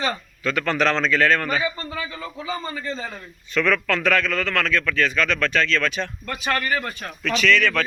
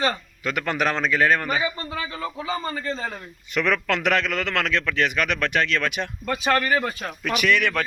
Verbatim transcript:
ਦੁੱਧ ਪੰਦਰਾਂ ਮੰਨ ਕੇ ਲੈ ਲੈ ਬੰਦਾ। ਮੈਂ ਕਿਹਾ ਪੰਦਰਾਂ ਕਿਲੋ ਖੁੱਲਾ ਮੰਨ ਕੇ ਲੈ ਲਵੇ। ਸੋ ਵੀਰੋ ਪੰਦਰਾਂ ਕਿਲੋ ਦੁੱਧ ਮੰਨ ਕੇ ਪਰਚੇਸ ਕਰਦੇ। ਬੱਚਾ ਕੀ ਹੈ? ਬੱਚਾ ਬੱਚਾ ਵੀਰੇ ਬੱਚਾ ਪਿੱਛੇ ਇਹਦੇ